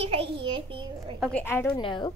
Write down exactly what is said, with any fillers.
Right here, see right here. Okay, I don't know.